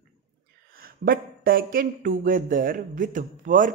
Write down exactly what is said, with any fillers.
but taken together with work